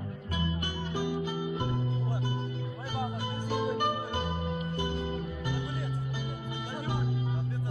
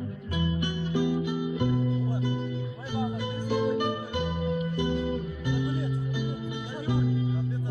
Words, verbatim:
(no speech)